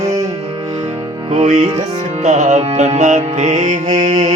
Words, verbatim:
कोई रास्ता बनाते हैं।